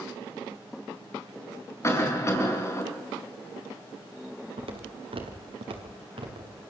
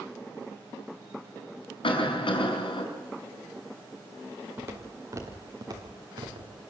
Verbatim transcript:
(no speech)